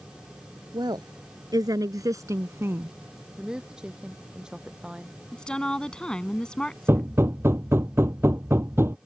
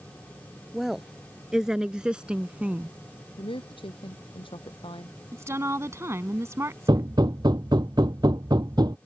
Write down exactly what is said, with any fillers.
Wealth is an existing thing. Remove the chicken and chop it fine. It's done all the time in the smart